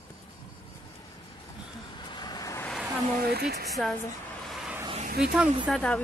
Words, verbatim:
გამოვედით გზაზე. ვითომ გზა